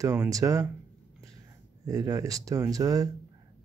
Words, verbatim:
यस्तो हुन्छ र यस्तो हुन्छ